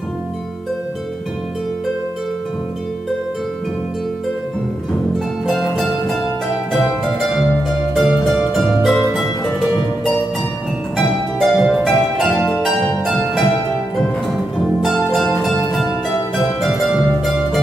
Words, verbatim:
(no speech)